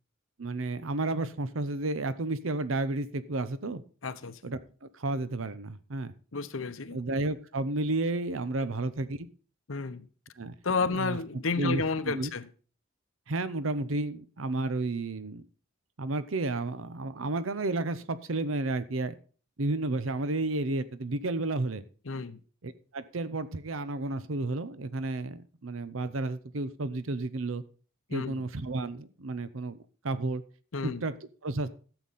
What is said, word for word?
মানে আমার আবার সমস্যা হচ্ছে যে এত মিষ্টি আবার ডায়াবেটিস একটু আছে তো। আচ্ছা, আচ্ছা। ওটা আ খাওয়া যেতে পারে না। হ্যাঁ? বুঝতে পেরেছি। তো যাই হোক সব মিলিয়েই আমরা ভালো থাকি। হুম। হ্যাঁ, তো আ আপনার দিনকাল কেমন কাটছে? হ্যাঁ, মোটামুটি আমার ওই আমার কি আ আ আমার কেন এলাকার সব ছেলেমেয়েরা আরকি আ বিভিন্ন বয়সে আমাদের এই এরিয়াটাতে বিকেলবেলা হলে হুম। এই চার টের পর থেকে আনাগোনা শুরু হলো। এখানে মানে বাজার আছে তো কেউ সবজি-টবজি কিনলো, কেউ হুম। কোনো সাবান মানে কোনো কাপড় হুম। টুকটাক তো খরচ আছে।